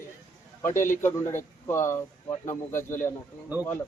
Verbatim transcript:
పటేల్ ఇక్కడ ఉండడు, పట్నము గజ్వేలి అన్నట్టు వాళ్ళ